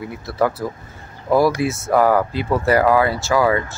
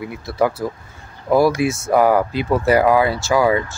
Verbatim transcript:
We need to talk to all these uh, people that are in charge